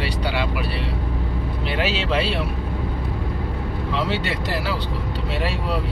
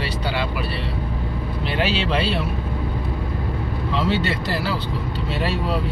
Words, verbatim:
इस तरह पड़ जाएगा। मेरा ही है भाई, हम हम ही देखते हैं ना उसको, तो मेरा ही वो अभी